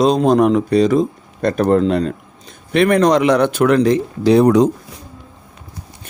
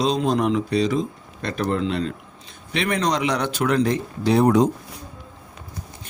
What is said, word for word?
సొలొమోను అను పేరు పెట్టబడినని. ప్రియమైన వారలారా, చూడండి, దేవుడు